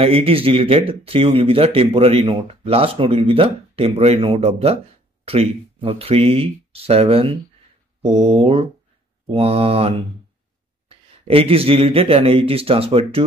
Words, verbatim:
it is deleted, three will be the temporary node. Last node will be the temporary node of the tree. Now three, seven, four, one. eight is deleted and eight is transferred to